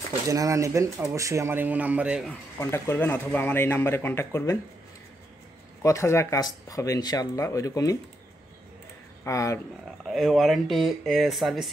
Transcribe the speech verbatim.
তো যারা নেবেন অবশ্যই আমার এই নাম্বারে কন্ট্যাক্ট করবেন অথবা আমার এই নাম্বারে কন্ট্যাক্ট করবেন। কথা যা কাজ হবে ইনশাআল্লাহ ওইরকমই। আর এই ওয়ারেন্টি সার্ভিস